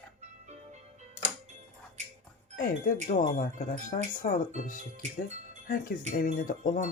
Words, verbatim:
Evde doğal arkadaşlar, sağlıklı bir şekilde herkesin evinde de olan